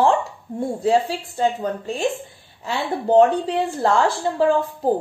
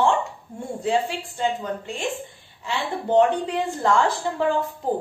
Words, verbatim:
not move. They are fixed at one place, and the body bears large number of pores.